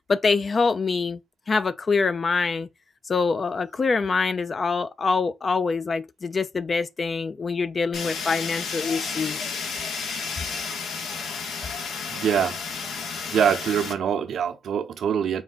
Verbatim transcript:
but they help me have a clearer mind. So a, a clearer mind is all, all always like the, just the best thing when you're dealing with financial issues. Yeah, yeah, clear mind. Oh, yeah, to- totally.